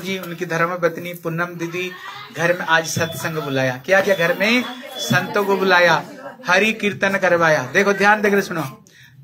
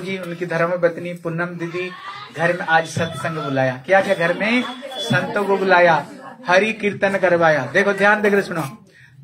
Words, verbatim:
जी उनकी धर्म पत्नी पूनम दीदी घर में आज सत्संग बुलाया। क्या क्या घर में संतों को बुलाया, हरि कीर्तन करवाया। देखो ध्यान देकर सुनो।